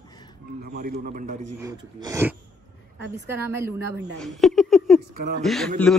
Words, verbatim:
हमारी लूना भंडारी जी की हो चुकी है। अब इसका नाम है लूना भंडारी। इसका नाम है